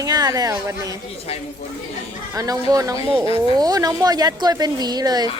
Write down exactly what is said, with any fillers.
ง่าแล้ววันนี้พี่ชัยมงคลนี่อ่ะน้องโบน้องโมโอ้น้องโมยัดกล้วยเป็นหวีเลย